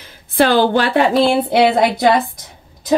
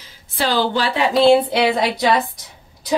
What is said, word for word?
So what that means is I just